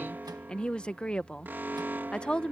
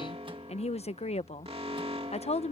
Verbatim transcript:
and he was agreeable. I told him